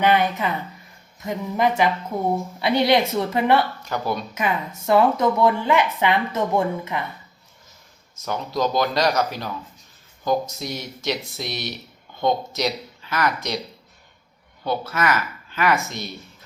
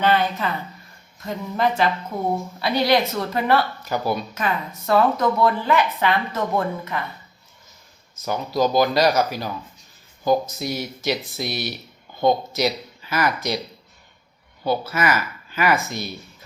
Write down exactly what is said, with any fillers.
นายค่ะเพิ่นมาจับคู่อันนี้เลขสูตรเพิ่นเนาะครับผมค่ะสองตัวบนและสามตัวบนค่ะสองตัวบนเด้อครับพี่น้องหกสี่เจ็ดสี่หกเจ็ดห้าเจ็ดหกห้าห้าสี่